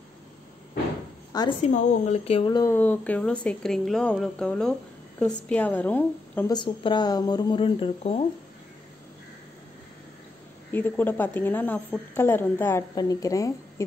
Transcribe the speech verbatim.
அரிசி மாவு உங்களுக்கு எவ்வளோக்கு எவ்வளோ சேர்க்குறீங்களோ அவ்வளோக்கு அவ்வளோ கிறிஸ்பியாக வரும், ரொம்ப சூப்பராக மொறுமொறுன்னு இருக்கும். இது கூட பார்த்திங்கன்னா நான் ஃபுட் கலர் வந்து ஆட் பண்ணிக்கிறேன்.